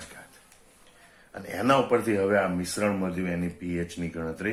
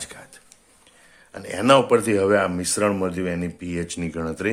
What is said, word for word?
અને એના ઉપરથી હવે આ મિશ્રણ મળ્યું એની પીએચની ગણતરી